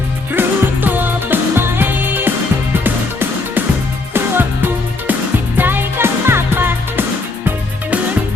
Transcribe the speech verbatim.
รู้ตัวบ้างไหมควบคุมจิตใจกันมากไปเหมือน